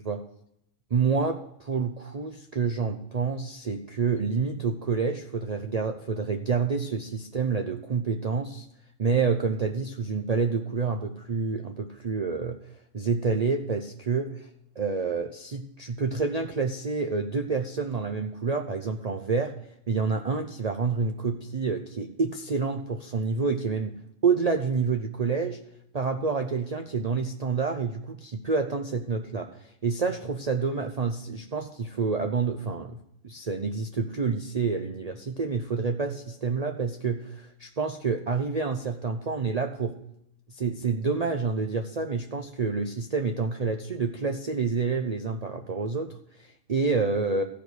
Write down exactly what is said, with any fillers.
Tu vois? Moi, pour le coup, ce que j'en pense, c'est que limite au collège, faudrait regar faudrait garder ce système-là de compétences, mais heu, comme tu as dit, sous une palette de couleurs un peu plus un peu plus, heu, étalée parce que, heu, si tu peux très bien classer, heu, deux personnes dans la même couleur, par exemple en vert, mais il y en a un qui va rendre une copie, heu, qui est excellente pour son niveau et qui est même au-delà du niveau du collège, par rapport à quelqu'un qui est dans les standards et du coup qui peut atteindre cette note-là. Et ça, je trouve ça dommage. Enfin, c'est- je pense qu'il faut abandonner. Enfin, ça n'existe plus au lycée et à l'université, mais il faudrait pas ce système-là parce que je pense qu'arrivé à un certain point, on est là pour. C'est c'est dommage hein, de dire ça, mais je pense que le système est ancré là-dessus, de classer les élèves les uns par rapport aux autres. Et, euh,